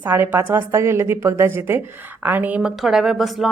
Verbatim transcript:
साडेपाच वाजता गेले दीपकदाजी ते आणि मग थोडा वेळ बसलो